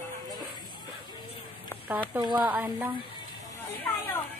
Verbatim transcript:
Katuwaan lang.